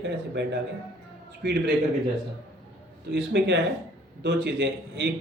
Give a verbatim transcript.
ऐसे बेंड आ गया speed breaker के जैसा। तो इसमें क्या है, दो चीज़ें, एक